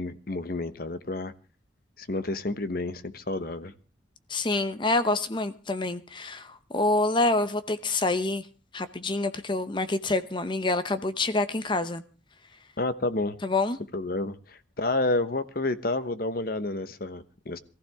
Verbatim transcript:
movimentada pra se manter sempre bem, sempre saudável. Sim, é, eu gosto muito também. Ô, Léo, eu vou ter que sair rapidinho porque eu marquei de sair com uma amiga e ela acabou de chegar aqui em casa, Ah, tá bom, tá bom? sem problema. Tá, eu vou aproveitar, vou dar uma olhada nessa, nessa